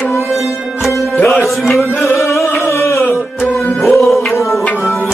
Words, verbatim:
yaşlıdır.